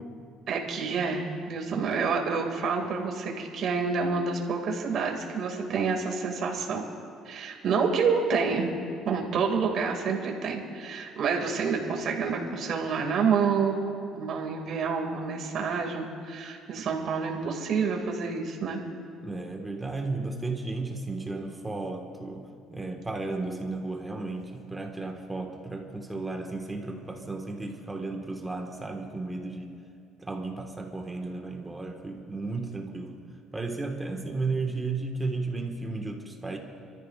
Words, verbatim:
É que é, viu, Samuel? Eu eu falo para você que aqui ainda é uma das poucas cidades que você tem essa sensação. Não que não tenha, como todo lugar sempre tem, mas você ainda consegue andar com o celular na mão, não enviar uma mensagem. Em São Paulo é impossível fazer isso, né? É verdade, vi bastante gente assim tirando foto, é, parando assim na rua realmente pra tirar foto, pra, com o celular assim sem preocupação, sem ter que ficar olhando pros lados, sabe, com medo de alguém passar correndo e levar embora. Foi muito tranquilo. Parecia até assim uma energia de que a gente vê em filme de outros países.